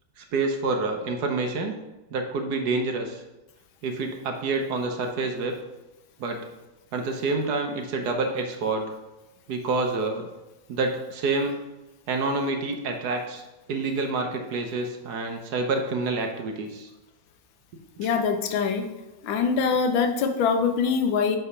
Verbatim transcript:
space for uh, information that could be dangerous if it appeared on the surface web, but at the same time it's a double-edged sword because uh, that same anonymity attracts illegal marketplaces and cyber criminal activities. Yeah, that's right. And uh, that's uh, probably why